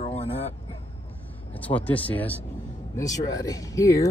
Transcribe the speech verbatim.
Rolling up. That's what this is. This right here